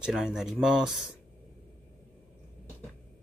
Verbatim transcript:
ちらになります。